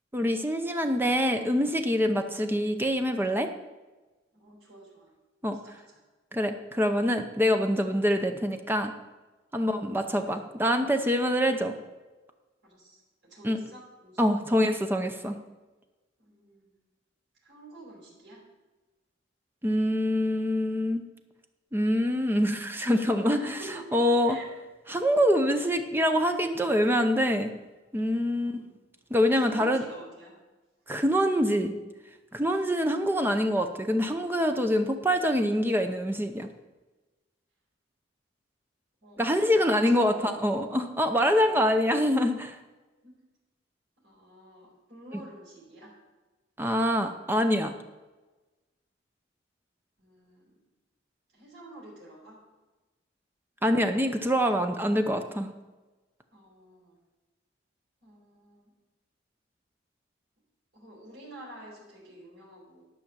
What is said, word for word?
우리 심심한데 음식 이름 맞추기 게임 해볼래? 어, 좋아, 좋아. 어, 시작하자. 그래. 그러면은 내가 먼저 문제를 낼 테니까 한번 맞춰봐. 나한테 질문을 해줘. 알았어. 응. 정했어? 음식? 어, 정했어, 정했어. 음, 한국 음식이야? 음, 음, 잠깐만. 어, 한국 음식이라고 하긴 좀 애매한데, 음, 그러니까 왜냐면 다른, 근원지가 어디야? 근원지. 근원지는 한국은 아닌 것 같아. 근데 한국에서도 지금 폭발적인 인기가 있는 음식이야. 어, 그러니까 한식은 아닌 것 같아. 국물이야? 어, 어, 말하자는 거 아니야. 어, 국물 음식이야? 아, 아니야. 음, 해산물이 들어가? 아니, 아니. 그 들어가면 안, 안 될 것 같아. 어, 어, 어, 우리나라에서 되게 유명하고